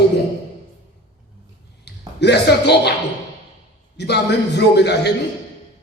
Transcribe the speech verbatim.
bon. Laissez trop pas bon. Il va même vouloir ménager nous.